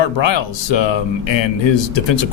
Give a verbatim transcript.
Art Briles um, and his defensive